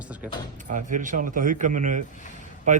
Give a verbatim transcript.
Það er fyrirsjáanlegt að Haukar munu bæta